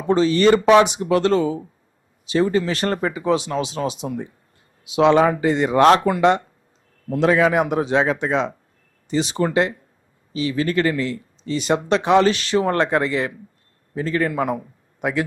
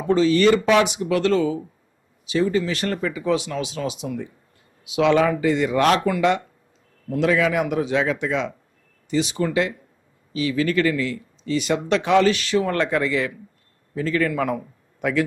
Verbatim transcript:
అప్పుడు ఇయర్ పాడ్స్కి బదులు చెవిటి మిషన్లు పెట్టుకోవాల్సిన అవసరం వస్తుంది. సో అలాంటిది రాకుండా ముందరగానే అందరూ జాగ్రత్తగా తీసుకుంటే ఈ వినికిడిని, ఈ శబ్ద కాలుష్యం వల్ల కలిగే వినికిడిని మనం తగ్గించ